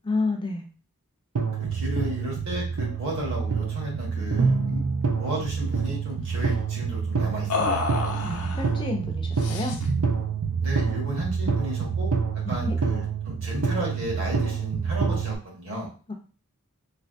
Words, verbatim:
아 네. 그 기회를 잃을 때 그 도와달라고 요청했던 그 도와주신 분이 좀 기억에 지금도 좀 남아 있어요. 아. 현지인 분이셨어요? 네, 일본 현지인 분이셨고 약간 그 좀 젠틀하게 나이 드신 할아버지셨거든요. 아.